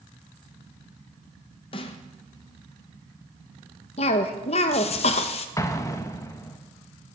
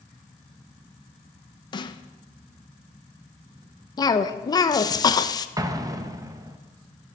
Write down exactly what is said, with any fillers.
No, no.